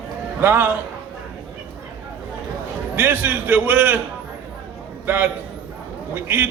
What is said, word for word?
Now, this is the way that we eat